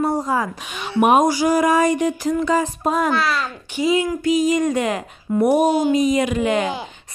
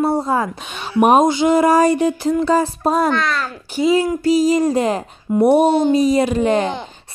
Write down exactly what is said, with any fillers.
алған, маужырайды түнгі аспан, кең пейілді, мол мейірлі.